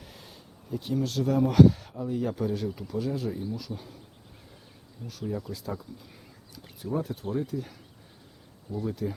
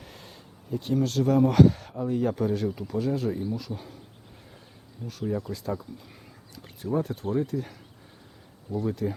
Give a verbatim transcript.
якій ми живемо. Але я пережив ту пожежу і мушу, мушу якось так працювати, творити, ловити